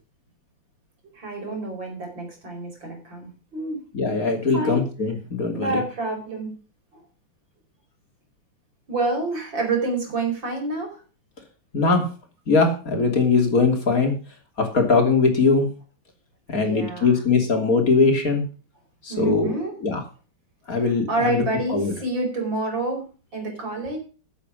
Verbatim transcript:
I don't know when that next time is gonna come. Hmm, Yeah, yeah, it will come fine, soon. Don't not a worry. problem. Well, everything's going fine now? Now, yeah, everything is going fine after talking with you, and it Yeah. gives me some motivation. So, Mm-hmm. yeah, I will. All I'm right, looking buddy. forward. See you tomorrow in the college.